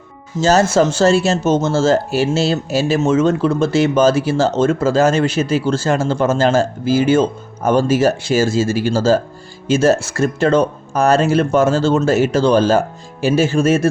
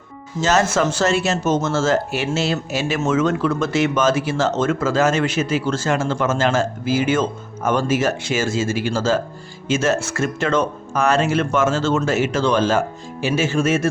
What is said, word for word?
ഞാൻ സംസാരിക്കാൻ പോകുന്നത് എന്നെയും എൻ്റെ മുഴുവൻ കുടുംബത്തെയും ബാധിക്കുന്ന ഒരു പ്രധാന വിഷയത്തെക്കുറിച്ചാണെന്ന് പറഞ്ഞാണ് വീഡിയോ അവന്തിക ഷെയർ ചെയ്തിരിക്കുന്നത്. ഇത് സ്ക്രിപ്റ്റഡോ ആരെങ്കിലും പറഞ്ഞതുകൊണ്ട് ഇട്ടതോ അല്ല. എൻ്റെ ഹൃദയത്തിൽ